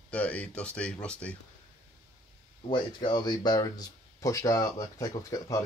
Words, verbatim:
dirty, dusty, rusty. Waited to get all the bearings pushed out, I could take off to get the pad